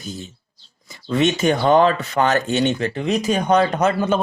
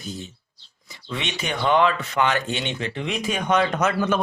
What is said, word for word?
थी। With A heart for any pet, with A heart, heart मतलब